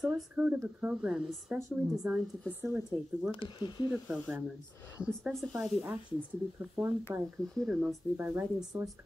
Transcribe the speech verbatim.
Source code of a program is specially designed to facilitate the work of computer programmers, who specify the actions to be performed by a computer mostly by writing source code.